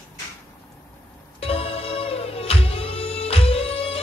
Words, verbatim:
(no speech)